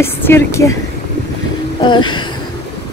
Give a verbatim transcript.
стирки.